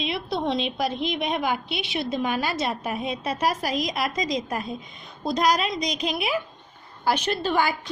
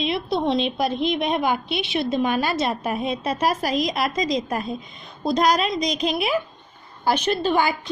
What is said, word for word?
युक्त होने पर ही वह वाक्य शुद्ध माना जाता है तथा सही अर्थ देता है। उदाहरण देखेंगे। अशुद्ध वाक्य